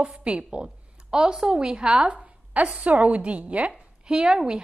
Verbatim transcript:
of people. Also we have السعودية. Here we